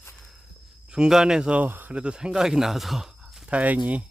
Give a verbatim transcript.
중간에서 그래도 생각이 나서 다행히